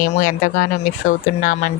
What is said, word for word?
మేము ఎంతగానో మిస్ అవుతున్నామంటే